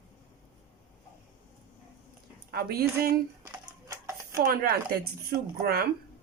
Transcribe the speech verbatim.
I'll be using four hundred thirty-two gram